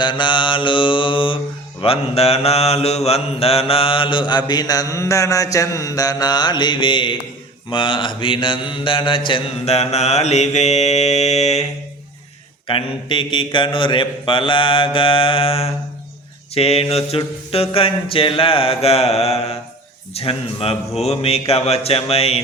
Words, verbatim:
వందనాలు వందనాలు వందనాలు అభినందన చందనాలివే మా అభినందన చందనాలివే. కంటికి కను రెప్పలాగా చేను చుట్టు కంచెలాగా జన్మభూమి కవచమై